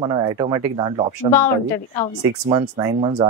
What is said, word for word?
మనం ఆటోమేటిక్ దాంట్లో ఆప్షన్ ఉంటుంది సిక్స్ మంత్స్ నైన్ మంత్స్